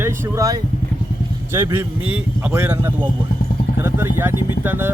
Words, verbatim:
जय शिवराय, जय भीम. मी अभय रंगनाथ वाघ. खरं तर या निमित्तानं